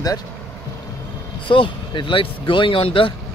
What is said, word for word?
that. So headlights going on the